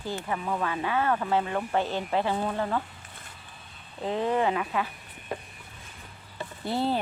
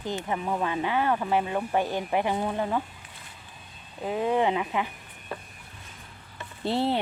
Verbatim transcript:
ที่ทำเมื่อวานอ้าวทำไมมันล้มไปเอ็นไปทางนู้นแล้วเนาะเออนะคะนี่